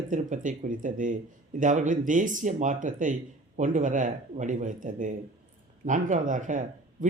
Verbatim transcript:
திருப்பத்தை குறித்தது. இது அவர்களின் தேசிய மாற்றத்தை கொண்டு வர வழிவகுத்தது. நான்காவதாக